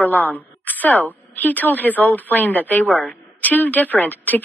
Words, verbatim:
for long. So, he told his old flame that they were too different to